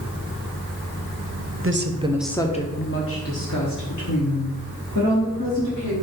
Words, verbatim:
This had been a subject much discussed between them, but on the present occasion,